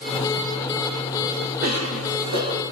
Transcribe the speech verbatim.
(no speech)